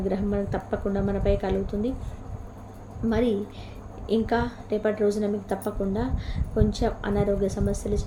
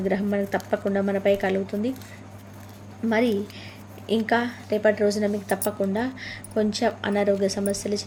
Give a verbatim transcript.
అనుగ్రహం మనకు తప్పకుండా మనపై కలుగుతుంది. మరి ఇంకా రేపటి రోజున మీకు తప్పకుండా కొంచెం అనారోగ్య సమస్యలు